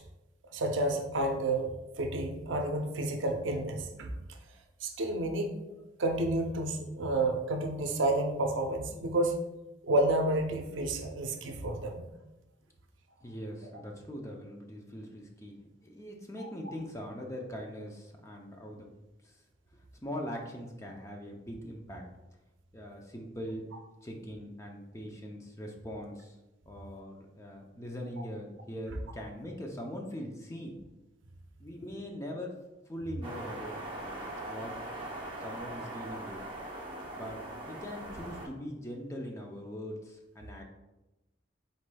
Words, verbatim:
such as anger, fatigue, or even physical illness. Still, many continue to uh, continue the silent performance because vulnerability feels risky for them. Yes, that's true. The vulnerability feels risky. It's make me think so another kindness and how the s- small actions can have a big impact. Uh, simple check-in and patience response or uh, listening uh, here can make uh, someone feel seen. We may never fully know about uh, what someone is dealing with, but we can choose to be gentle in our words and act.